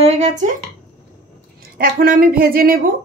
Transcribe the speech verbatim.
হয়ে গেছে, এখন আমি ভেজে নেব।